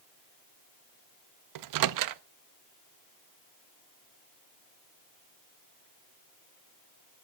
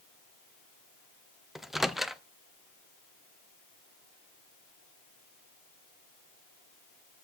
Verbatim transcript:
(no speech)